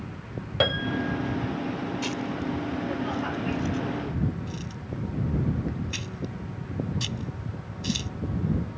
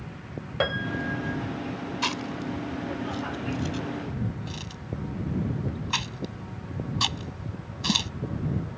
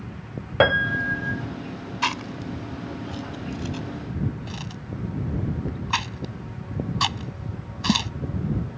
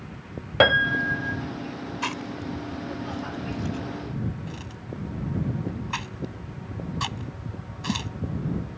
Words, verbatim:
(no speech)